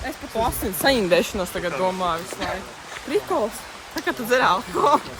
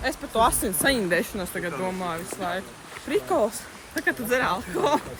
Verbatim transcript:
Es par to asins saindēšanos tagad domāju visu laiku. Prikols, tā kā tu dzer alkoholu.